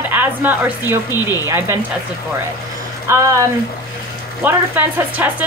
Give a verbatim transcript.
asthma or C O P D. I've been tested for it. Um, Water Defense has tested